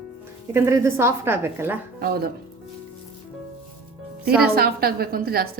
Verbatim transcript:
ಯಾಕಂದರೆ ಇದು ಸಾಫ್ಟ್ ಆಗಬೇಕಲ್ಲ. ಹೌದು, ತೀರಾ ಸಾಫ್ಟ್ ಆಗಬೇಕು ಅಂತ ಜಾಸ್ತಿ